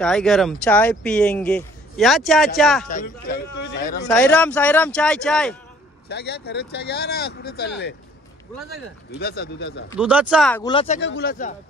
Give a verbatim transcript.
चाय गरम, चाय पियेंगे या चाय चाय साईराम साईराम चाय चाय चाय घ्या खरंच चाय घ्या ना कुठे चालले दुधाचा दुधाचा दुधाचा गुलाचा का गुलाचा